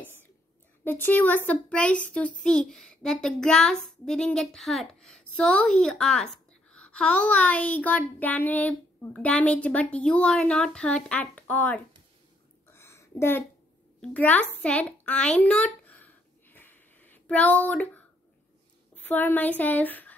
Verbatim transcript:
The tree was surprised to see that the grass didn't get hurt. So he asked, "How I got damaged but you are not hurt at all?" The grass said, "I'm not proud for myself.